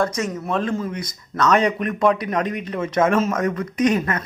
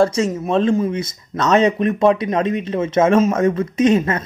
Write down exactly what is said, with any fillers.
searching மல்லு movies நாயை குளிப்பாட்டி நடு வீட்டில் வச்சாலும் அது புத்தி